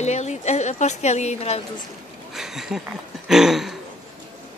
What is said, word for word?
Ali, aposto que é ali a entrada do zoo.